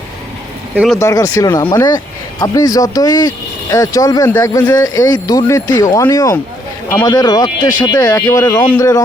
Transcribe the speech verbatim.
এগুলো দরকার ছিল না। মানে আপনি যতই চলবেন দেখবেন যে এই দুর্নীতি, অনিয়ম আমাদের রক্তের সাথে একেবারে রন্ধ্রে